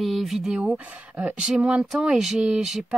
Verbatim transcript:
des vidéos. Euh, j'ai moins de temps et j'ai j'ai pas